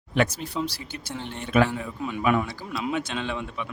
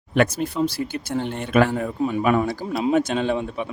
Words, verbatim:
Lakshmi forms YouTube channel நேயர்கள் அனைவருக்கும் அன்பான வணக்கம். நம்ம சேனலில் வந்து பார்த்தோம்